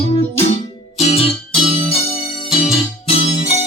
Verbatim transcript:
(no speech)